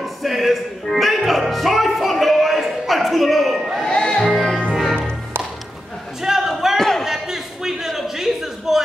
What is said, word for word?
says, make a joyful noise unto the Lord. Tell the world that this sweet little Jesus boy